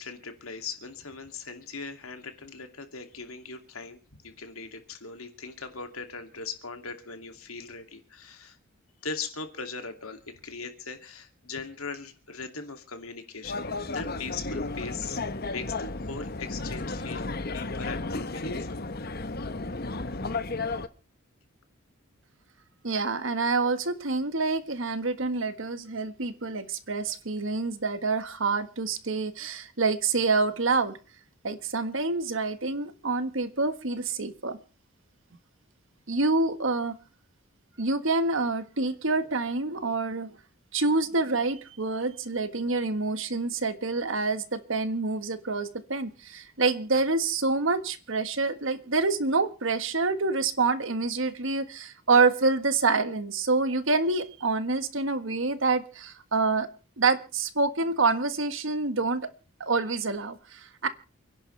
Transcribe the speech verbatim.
Friend replies, when someone sends you a handwritten letter, they are giving you time. You can read it slowly, think about it, and respond it when you feel ready. There's no pressure at all. It creates a general rhythm of communication. That peaceful pace makes the whole exchange feel deeper and more meaningful. Yeah, and I also think like handwritten letters help people express feelings that are hard to stay like say out loud. Like sometimes writing on paper feels safer. You uh, you can uh, take your time or choose the right words, letting your emotions settle as the pen moves across the pen. Like there is so much pressure, like there is no pressure to respond immediately or fill the silence, so you can be honest in a way that uh, that spoken conversation don't always allow.